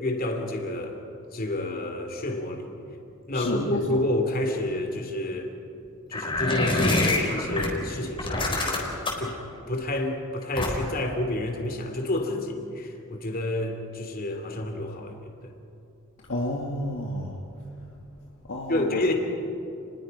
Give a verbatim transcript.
越掉进这个这个漩涡里。那是没如果错。我开始就是就是注重在自己的一些事情上，就不太不太去在乎别人怎么想，就做自己，我觉得就是好像会有好一点。对，哦就就哦，越